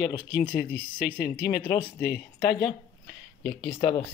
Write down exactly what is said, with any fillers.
a los quince dieciséis centímetros de talla, y aquí está los